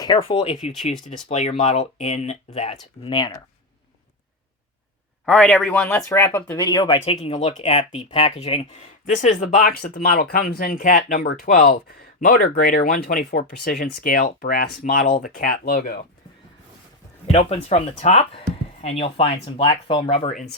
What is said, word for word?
careful if you choose to display your model in that manner. Alright everyone, let's wrap up the video by taking a look at the packaging. This is the box that the model comes in, Cat number twelve. Motor Grader one twenty-four Precision Scale brass model, the Cat logo. It opens from the top, and you'll find some black foam rubber inside.